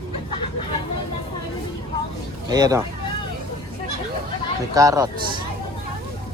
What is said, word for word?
Ayan o. May carrots.